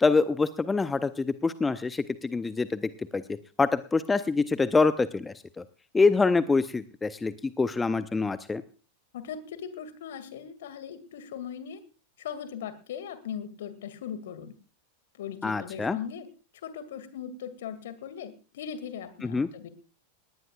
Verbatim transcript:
তবে উপস্থাপনায় হঠাৎ যদি প্রশ্ন আসে সেক্ষেত্রে কিন্তু যেটা দেখতে পাই যে হঠাৎ প্রশ্ন আসলে কিছুটা জড়তা চলে আসে। তো এই ধরনের পরিস্থিতিতে আসলে কি কৌশল আমার জন্য আছে? হঠাৎ যদি প্রশ্ন আসে তাহলে একটু সময় নিয়ে সহজ বাক্যে আপনি উত্তরটা শুরু করুন। পরিচিতদের আচ্ছা। সঙ্গে ছোট প্রশ্ন উত্তর চর্চা করলে ধীরে ধীরে আপনি হু, হু। আত্মবিশ্বাস